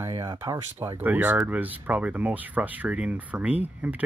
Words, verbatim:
my uh, power supply goes. The yard was probably the most frustrating for me in particular.